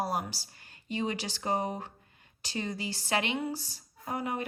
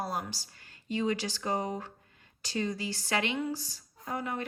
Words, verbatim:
columns, you would just go to the settings. Oh no, we